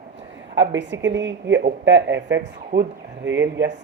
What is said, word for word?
अब बेसिकली ये octa F x खुद रेल या